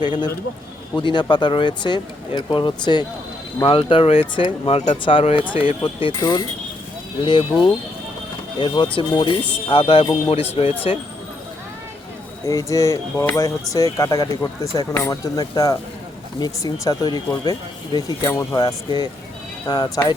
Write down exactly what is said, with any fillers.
এখানে পুদিনা পাতা রয়েছে, এরপর হচ্ছে মালটা রয়েছে, মালটা চা রয়েছে, এরপর তেঁতুল, লেবু, এরপর হচ্ছে মরিচ, আদা এবং মরিচ রয়েছে। এই যে বড় ভাই হচ্ছে কাটাকাটি করতেছে, এখন আমার জন্য একটা মিক্সিং চা তৈরি করবে, দেখি কেমন হয়। আজকে চা